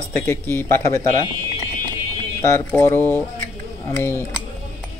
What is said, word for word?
থেকে কি পাঠাবে তারা। তারপরও আমি